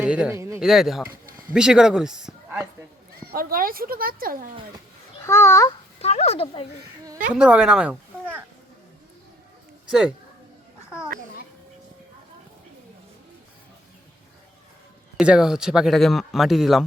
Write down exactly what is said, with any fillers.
এইটা এইটা দে হ্যাঁ বেশি করে করিস আর ঘরে ছোট বাচ্চা হয় হ্যাঁ ভালো হতে পারে সুন্দর হবে না মায়ও সে এই জায়গা হচ্ছে পাখিটাকে মাটি দিলাম